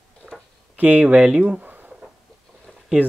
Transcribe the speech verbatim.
K value is